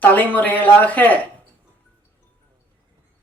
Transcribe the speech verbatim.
தலைமுறைகளாக